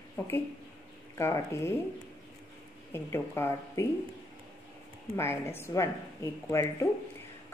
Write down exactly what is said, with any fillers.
Okay, cot A into cot B minus one equal to